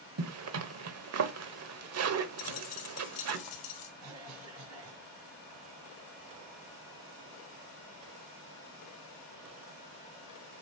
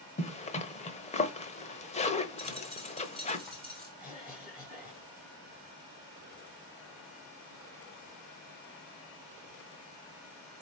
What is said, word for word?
(no speech)